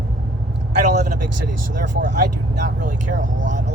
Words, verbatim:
I don't live in a big city, so therefore I do not really care a whole lot.